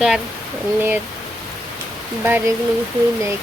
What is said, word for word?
তার বাইরেগুলো কিছুই নেই।